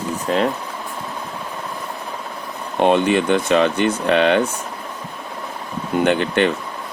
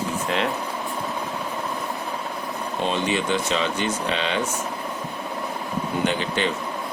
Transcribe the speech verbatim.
is है, all the other charges as negative.